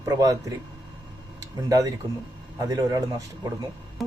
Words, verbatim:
പ്രഭാതത്തിൽ മിണ്ടാതിരിക്കുന്നു, അതിലൊരാൾ നഷ്ടപ്പെടുന്നു.